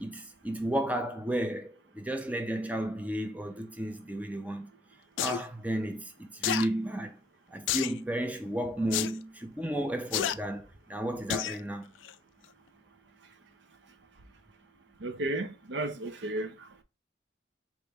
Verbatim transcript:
it it work out well. They just let their child behave or do things the way they want. Ah, then it's it's really bad. I feel parents should work more, should put more effort than than what is happening now. Okay, that's okay.